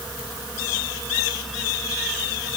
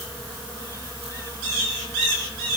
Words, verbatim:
(no speech)